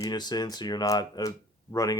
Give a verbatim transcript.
unison, so you're not uh, running